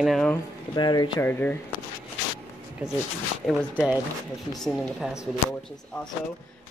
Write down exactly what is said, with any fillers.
Now the battery charger, because it it was dead, if you've seen in the past video, which is also